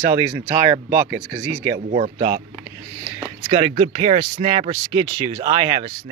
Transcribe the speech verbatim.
sell these entire buckets because these get warped up. It's got a good pair of Snapper skid shoes. I have a Snapper.